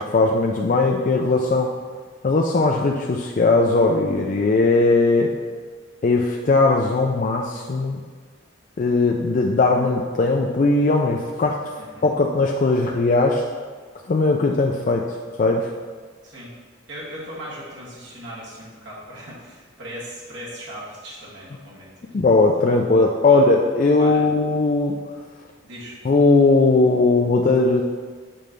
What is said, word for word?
faz menos bem em relação, em relação às redes sociais, olha, é, é evitares ao máximo de dar muito tempo e homem, focar-te, foca-te nas coisas reais, que também é o que eu tenho feito, sabes? Sim, eu estou mais a transicionar assim um bocado para, para, esse, para esses hábitos também, normalmente. Boa, tranquilo. Olha, eu Diz. vou, vou ter